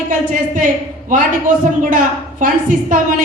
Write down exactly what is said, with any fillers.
చేస్తే వాటి కోసం కూడా ఫండ్స్ ఇస్తామని